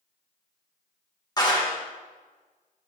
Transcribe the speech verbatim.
(no speech)